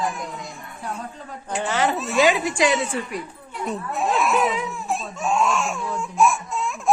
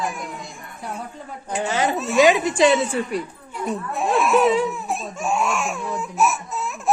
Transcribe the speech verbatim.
ఏడిపించాయని చూపి